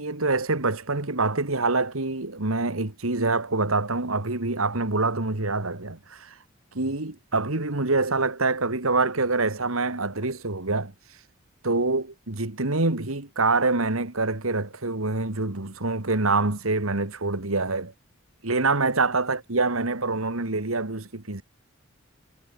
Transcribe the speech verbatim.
ये तो ऐसे बचपन की बातें थी। हालांकि मैं एक चीज़ है आपको बताता हूँ, अभी भी आपने बोला तो मुझे याद आ गया कि अभी भी मुझे ऐसा लगता है कभी कभार कि अगर ऐसा मैं अदृश्य हो गया तो जितने भी कार्य मैंने करके रखे हुए हैं जो दूसरों के नाम से मैंने छोड़ दिया है, लेना मैं चाहता था, किया मैंने, पर उन्होंने ले लिया, अभी उसकी